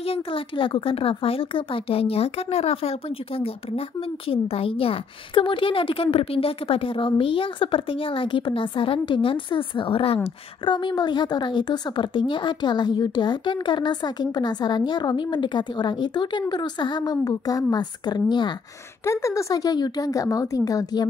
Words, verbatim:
yang telah dilakukan Rafael kepadanya, karena Rafael pun juga nggak pernah mencintainya. Kemudian adegan berpindah kepada Romi yang sepertinya lagi penasaran dengan seseorang. Romi melihat orang itu sepertinya adalah Yuda, dan karena saking penasarannya Romi mendekati orang itu dan berusaha membuka maskernya. Dan tentu saja Yuda nggak mau tinggal diam